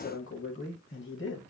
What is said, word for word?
said Uncle Wiggily, and he did.